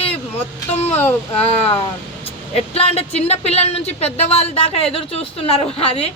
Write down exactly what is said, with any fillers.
మొత్తం ఎట్లా అంటే చిన్న పిల్లల నుంచి పెద్దవాళ్ళ దాకా ఎదురు చూస్తున్నారు. అది